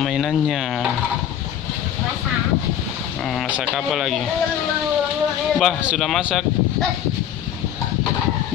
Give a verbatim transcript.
mainannya. Masak. Hmm, masak apa lagi? Bah, sudah masak.